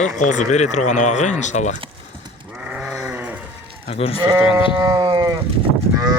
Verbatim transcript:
Қозы бере тұрған уағы, иншалла. Көріністі тұрғандар.